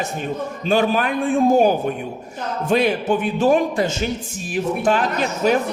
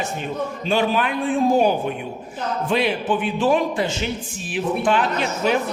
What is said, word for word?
Нормальною мовою. Ви повідомте жильців, так як ви